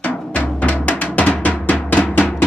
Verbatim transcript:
(no speech)